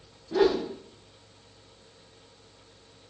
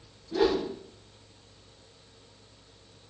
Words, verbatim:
(no speech)